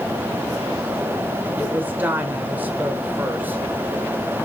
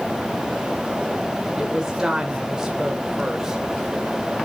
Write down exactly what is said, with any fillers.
It was Dinah who spoke first.